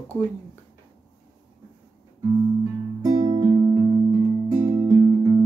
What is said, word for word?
Спокойненько.